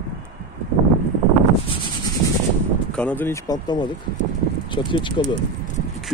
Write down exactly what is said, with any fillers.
Kanadını hiç patlamadık. Çatıya çıkalı